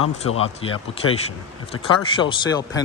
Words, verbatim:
fill out the application. If the car shows sale pending